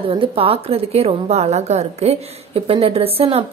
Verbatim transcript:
அது வந்து பாக்குறதுக்கே ரொம்ப அழகா இருக்கு. இப்போ இந்த ட்ரெஸ்ஸை நான்